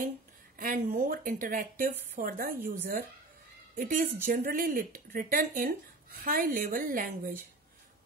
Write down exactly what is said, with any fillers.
and more interactive for the user. It is generally lit, written in high-level language.